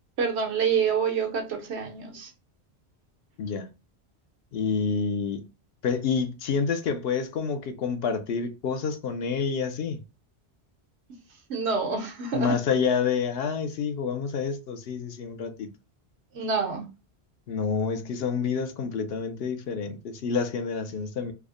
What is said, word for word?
Perdón, le llevo yo catorce años. Ya. Y, pe- y sientes que puedes como que compartir cosas con él y así. No, Más allá de, ay, sí, jugamos a esto, sí, sí, sí, un ratito. no. No, es que son vidas completamente diferentes y las generaciones también.